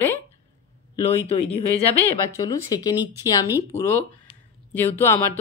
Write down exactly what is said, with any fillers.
থাকবে লই তৈরি হয়ে যাবে। এবার চলুন সেঁকে নিচ্ছি আমি পুরো, যেহেতু আমার তো